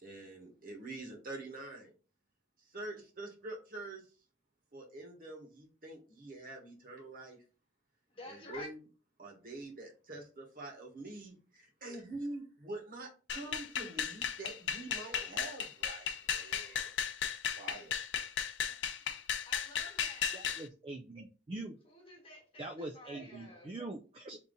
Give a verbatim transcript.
And it reads in thirty-nine, search the scriptures, for in them ye think ye have eternal life. That's and right. Are they that testify of me, and ye would not come to me that ye might have life. Fire. I love that. That was a rebuke. Who did that? That was a rebuke.